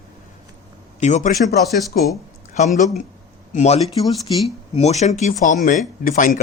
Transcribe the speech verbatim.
evaporation process को हम लोग मॉलिक्यूल्स की मोशन की फॉर्म में डिफाइन कर